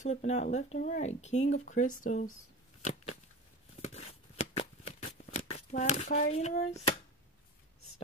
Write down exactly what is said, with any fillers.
Flipping out left and right. King of Crystals. Last card, universe.